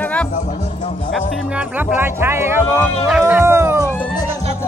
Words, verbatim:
นะครับกับทีมงานพระพลายชัยครับผม